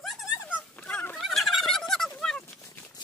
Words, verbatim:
(no speech)